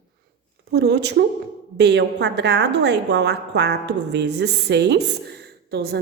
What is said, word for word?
Por último, b ao quadrado é igual a quatro vezes seis. Estou usando